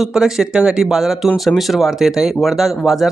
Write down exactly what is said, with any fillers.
उत्पादक शेतकऱ्यांसाठी बाजारातून संमिश्र वार्ता येत आहे। वर्धा बाजार